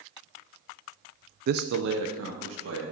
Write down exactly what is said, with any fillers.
This delay accomplished by